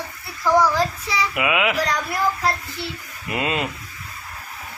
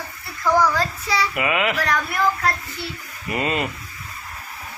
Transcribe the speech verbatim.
খাওয়া হচ্ছে, আমিও খাচ্ছি। হুম